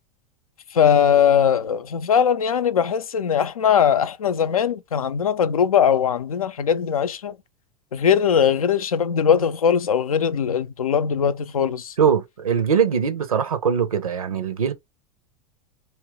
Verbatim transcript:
ف... ففعلا يعني بحس ان احنا احنا زمان كان عندنا تجربة او عندنا حاجات بنعيشها غير غير الشباب دلوقتي خالص، او غير ال- الطلاب دلوقتي خالص. شوف، الجيل الجديد بصراحة كله كده، يعني الجيل